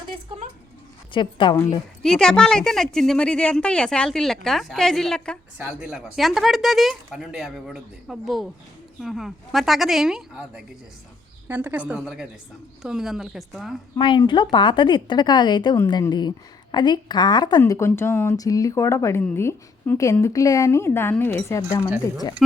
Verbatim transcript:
తీసుకున్నాం చెప్తా ఉండు. ఈ తెపాలు అయితే నచ్చింది. మరి ఇది ఎంత అయ్యా శాలతీ లెక్క కేజీ లెక్క ఎంత పడుద్ది? అది పన్నెండు యాభై పడుద్ది. అబ్బో మరి తగ్గదేమి? ఎంతకి ఇస్తావు? తొమ్మిది వందలకి ఇస్తావా? మా ఇంట్లో పాతది ఇత్తడి కాగైతే ఉందండి. అది కారతంది, కొంచెం చిల్లి కూడా పడింది. ఇంకెందుకులే అని దాన్ని వేసేద్దామని తెచ్చా.